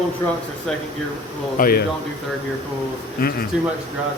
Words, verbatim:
Trucks are second gear pulls. Oh, yeah. We don't do third gear pulls. It's just too much drive